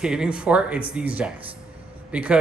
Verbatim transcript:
aiming for, it's these jacks. Because